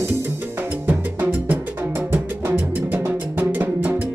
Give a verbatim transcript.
(no speech)